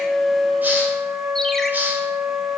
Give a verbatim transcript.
(no speech)